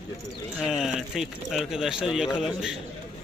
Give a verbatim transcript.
He, tek arkadaşlar yakalamış.